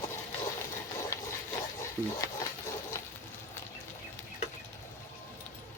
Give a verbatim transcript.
Hmm.